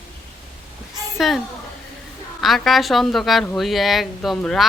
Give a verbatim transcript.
বুঝছেন? আকাশ অন্ধকার হইয়া একদম